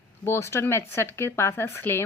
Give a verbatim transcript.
Boston मैसेट के पास है slam.